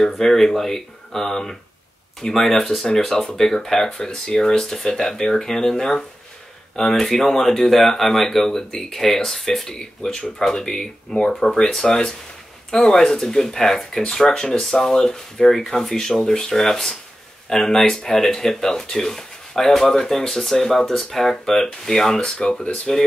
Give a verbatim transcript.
They're very light. Um, you might have to send yourself a bigger pack for the Sierras to fit that Bearcan in there. Um, and if you don't want to do that, I might go with the K S fifty, which would probably be more appropriate size. Otherwise, it's a good pack. The construction is solid, very comfy shoulder straps, and a nice padded hip belt too. I have other things to say about this pack, but beyond the scope of this video.